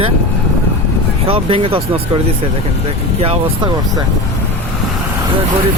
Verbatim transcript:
সব ভেঙে তছনছ করে দিচ্ছে। দেখেন দেখেন কি অবস্থা করছে গরিব